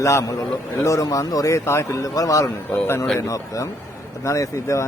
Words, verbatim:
எல்லாம் எல்லோரும் வந்து ஒரே தாய் பிள்ளை போல வாழணும் தன்னுடைய நோக்கம். அதனால